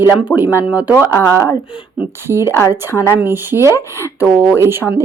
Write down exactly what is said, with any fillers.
দিলাম পরিমাণ মতো আর ক্ষীর আর ছানা মিশিয়ে তো এই সন্দেশ